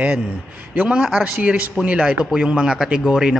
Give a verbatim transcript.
Yung mga R series po nila, ito po yung mga kategory ng